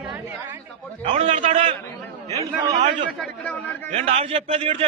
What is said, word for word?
ఎవడు కడతాడు ఏంటి ఆడు చెప్పేది